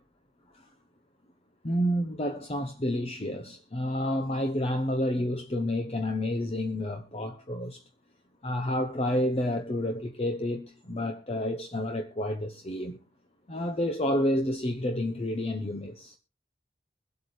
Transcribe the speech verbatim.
Mm, that sounds delicious. Uh, my grandmother used to make an amazing uh, pot roast. I have tried uh, to replicate it, but uh, it's never quite the same. Uh, there's always the secret ingredient you miss.